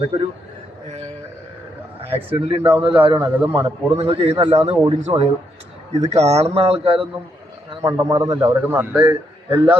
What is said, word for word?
അതൊക്കെ ഒരു ആക്സിഡന്റിൽ ഉണ്ടാവുന്ന കാര്യമാണ്. അതായത് മനഃപൂർവ്വം നിങ്ങൾ ചെയ്യുന്നതല്ലാന്ന് ഓഡിയൻസും അറിയാം. ഇത് കാണുന്ന ആൾക്കാരൊന്നും അങ്ങനെ മണ്ടന്മാരൊന്നുമല്ല. അവരൊക്കെ നല്ല എല്ലാ